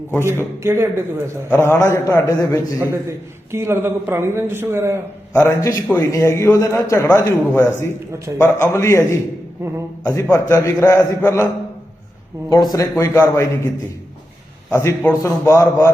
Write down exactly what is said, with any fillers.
ਕੁਛ ਕਿਹੜੇ ਅੱਡੇ ਤੇ ਹੋਇਆ ਸਰ? ਰਹਾਣਾ ਜੱਟਾ ਅੱਡੇ ਦੇ ਵਿੱਚ ਜੀ। ਅੱਡੇ ਤੇ ਕੀ ਲੱਗਦਾ ਕੋਈ ਪੁਰਾਣੀ ਰੰਜਿਸ਼ ਵਗੈਰਾ ਆ? ਰੰਜਿਸ਼ ਕੋਈ ਨਹੀਂ ਹੈਗੀ, ਉਹਦੇ ਨਾਲ ਝਗੜਾ ਜ਼ਰੂਰ ਹੋਇਆ ਸੀ ਪਰ ਅਮਲੀ ਹੈ ਜੀ। ਅਸੀਂ ਪਰਚਾ ਵੀ ਕਰਾਇਆ ਸੀ ਪਹਿਲਾਂ, ਪੁਲਿਸ ਨੇ ਕੋਈ ਕਾਰਵਾਈ ਨਹੀਂ ਕੀਤੀ। ਅਸੀਂ ਪੁਲਿਸ ਨੂੰ ਬਾਰ ਬਾਰ